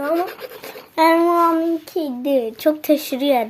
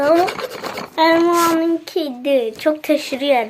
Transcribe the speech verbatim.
Ama Erman'ınki değil. Çok taşırıyor.